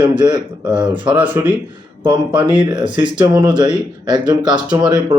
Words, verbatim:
যে সরাসরি কোম্পানির সিস্টেম অনুযায়ী একজন কাস্টমারের